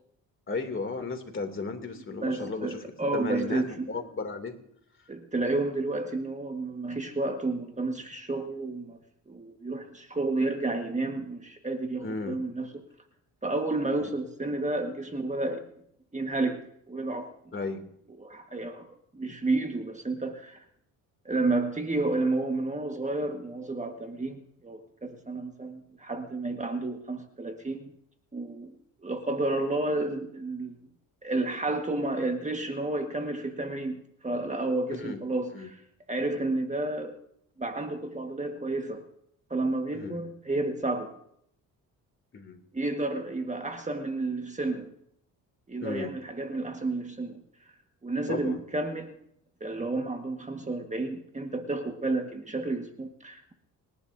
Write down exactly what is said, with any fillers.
ايوه، اه الناس بتاعت زمان دي بسم الله ما شاء الله، بس بشوف ناس اه بس تمانينات الله اكبر عليه. تلاقيهم دلوقتي إن هو مفيش وقت ومنغمس في الشغل وما- وبيروح الشغل يرجع ينام مش قادر ياخد باله امم. من نفسه. فأول ما يوصل السن ده جسمه بدأ ينهلك ويضعف. ايوه. وحقيقة مش بإيده، بس أنت لما بتيجي لما هو من هو صغير مواظب على التمرين يقعد كذا سنة مثلا لحد ما يبقى عنده خمسة وثلاثين، ولا قدر الله ال- ال- حالته ما قدرش إن هو يكمل في التمرين، فلا هو جسمه امم. خلاص امم. عرف إن ده بقى عنده كتلة عضلية كويسة، فلما بيكبر امم. هي بتساعده امم. يقدر يبقى أحسن من اللي في سنه، يقدر يعمل أمم. حاجات من الأحسن من اللي في سنه. والناس اللي طبعا. بتكمل اللي هم عندهم خمسة وأربعين، انت بتاخد بالك ان شكل جسمهم